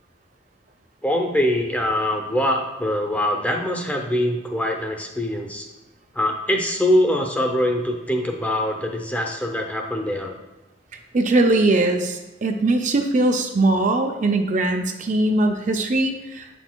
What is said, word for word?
Pompeii, uh, wow, uh, wow, that must have been quite an experience. Uh, it's so uh, sobering to think about the disaster that happened there. It really is. It makes you feel small in a grand scheme of history.